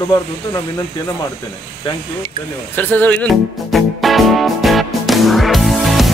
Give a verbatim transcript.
ಮಾಡಬಾರದು ಅಂತ ನಾನು ವಿನಂತಿಯನ್ನು ಮಾಡ್ತೇನೆ. ಥ್ಯಾಂಕ್ ಯು, ಧನ್ಯವಾದ. ಸರ್ ಸರ್ ಇನ್ನೊಂದು